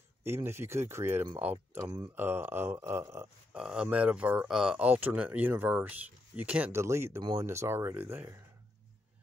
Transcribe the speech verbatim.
Even if you could create a, a, a, a, a metaverse, uh, alternate universe, you can't delete the one that's already there.